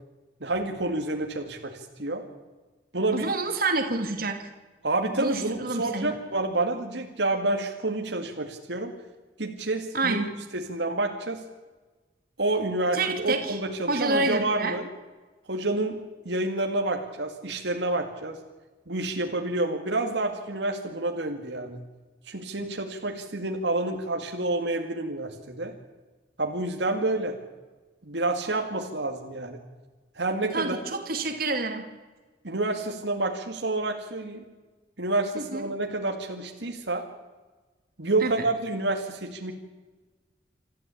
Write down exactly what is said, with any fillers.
Hangi konu üzerinde çalışmak istiyor? Buna O bir zaman onu seninle konuşacak. Abi tabii bunu Buluşturalım seni. soracak bana, bana diyecek ya ben şu konuyu çalışmak istiyorum. Gideceğiz, Aynen. YouTube sitesinden bakacağız. O üniversitede, Tek o tek konuda çalışan hocalara hoca var göre. mı? Hocanın yayınlarına bakacağız, işlerine bakacağız. Bu işi yapabiliyor mu? Biraz da artık üniversite buna döndü yani. Çünkü senin çalışmak istediğin alanın karşılığı olmayabilir üniversitede. Ha bu yüzden böyle. Biraz şey yapması lazım yani. Her ne kadar Kanka çok teşekkür ederim. üniversite sınavı, bak şunu son olarak söyleyeyim. Üniversite Hı hı. sınavına ne kadar çalıştıysa bir o kadar Evet. da üniversite seçimi